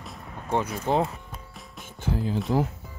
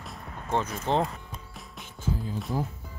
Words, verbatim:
바꿔주고 타이어도